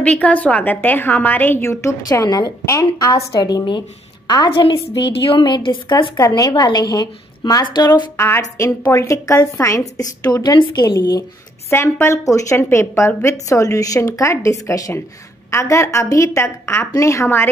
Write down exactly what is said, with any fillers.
सभी का स्वागत है हमारे YouTube channel N R study में। आज हम इस वीडियो में डिस्कस करने वाले हैं master of arts in political science students के लिए sample question paper with solution का डिस्कशन। अगर अभी तक आपने हमारे